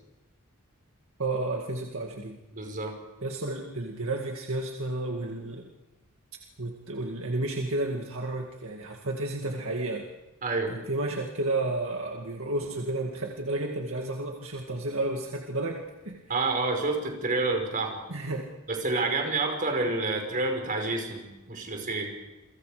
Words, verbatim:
اه ألفين وستة وعشرين. بالظبط. يا اسطى الجرافيكس يا اسطى وال... والت- والانيميشن كده اللي بيتحرك، يعني حرفيا تحس انت في الحقيقه. كان ايوه. في مشهد كده بيرقصوا كده، انت خدت بالك؟ انت مش عايز اخش في التفاصيل قوي بس خدت بالك. اه اه شفت التريلر بتاعها، بس اللي عجبني اكتر التريلر بتاع جيسون مش لوسيه.